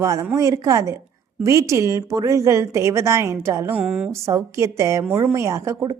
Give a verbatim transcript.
வாதமும் இருக்காது. வீட்டில் பொருள்கள் தேவைதான் என்றாலும் சௌக்கியத்தை முழுமையாக கொடுக்க